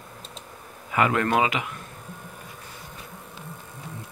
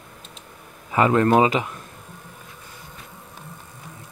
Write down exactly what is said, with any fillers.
hardware monitor.